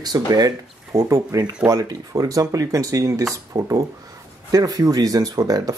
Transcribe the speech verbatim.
It's a bad photo print quality. For example, you can see in this photo, there are a few reasons for that. The